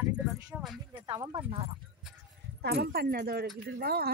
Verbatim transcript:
பன்னெண்டு வருஷம் வந்து இங்க தவம் பண்ணாராம். தவம் பண்ணதோட இதுவா